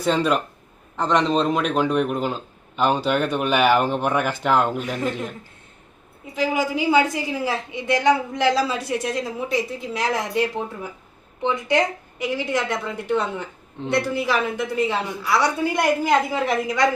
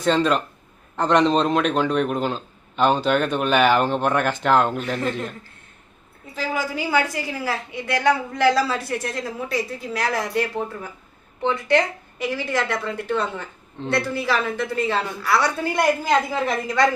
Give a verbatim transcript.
சேர்ந்துடும். அப்புறம் அந்த ஒரு மூட்டை கொண்டு போய் கொடுக்கணும். அவங்க துவைக்கிறதுக்குள்ள அவங்க படுற கஷ்டம் அவங்களுக்கு தான் தெரியும். இப்போ இவ்வளோ துணி மடிச்சு வைக்கணுங்க. இதெல்லாம் உள்ள எல்லாம் மடிச்சு வச்சாச்சு. இந்த மூட்டையை தூக்கி மேலே அப்படியே போட்டுருவேன். போட்டுட்டு எங்கள் வீட்டுக்கார்ட்ட அப்புறம் திட்டு வாங்குவேன், இந்த துணி காணும் இந்த துணி காணும். அவர் துணியெலாம் எதுவுமே அதிகம் இருக்காது. இங்கே பாருங்க,